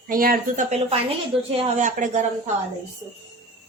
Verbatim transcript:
અહીંયા અડધું તપેલું પાણી લીધું છે, હવે આપણે ગરમ થવા દઈશું.